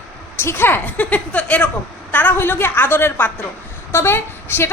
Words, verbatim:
ঠিক হ্যাঁ। তো এরকম তারা হইল গিয়ে আদরের পাত্র, তবে সেটা